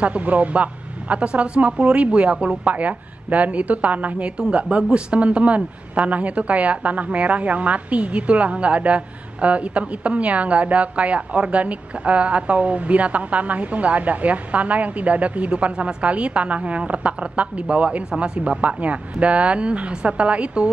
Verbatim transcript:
satu gerobak atau seratus lima puluh ribu ya, aku lupa ya. Dan itu tanahnya itu nggak bagus teman-teman, tanahnya tuh kayak tanah merah yang mati gitulah, nggak ada uh, item-itemnya, nggak ada kayak organik uh, atau binatang tanah, itu nggak ada ya. Tanah yang tidak ada kehidupan sama sekali, tanah yang retak-retak dibawain sama si bapaknya. Dan setelah itu